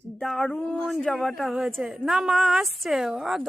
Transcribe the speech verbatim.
দারুণ জবাটা হয়েছে না, মা আসছে।